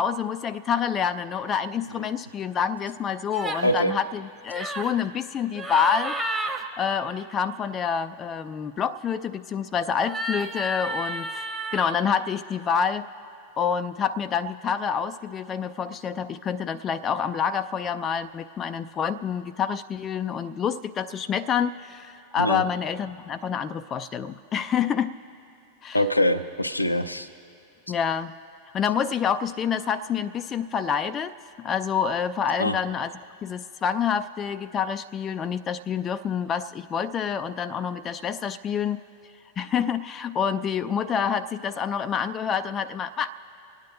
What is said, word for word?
Hause muss ja Gitarre lernen, ne, oder ein Instrument spielen, sagen wir es mal so. Und dann hatte ich äh, schon ein bisschen die Wahl. Äh, und ich kam von der ähm, Blockflöte bzw. Altflöte. Und genau, und dann hatte ich die Wahl und habe mir dann Gitarre ausgewählt, weil ich mir vorgestellt habe, ich könnte dann vielleicht auch am Lagerfeuer mal mit meinen Freunden Gitarre spielen und lustig dazu schmettern. Aber ja. meine Eltern hatten einfach eine andere Vorstellung. Okay, verstehe. Ja. Und da muss ich auch gestehen, das hat es mir ein bisschen verleidet. Also äh, vor allem dann also dieses zwanghafte Gitarre spielen und nicht das spielen dürfen, was ich wollte und dann auch noch mit der Schwester spielen. Und die Mutter hat sich das auch noch immer angehört und hat immer,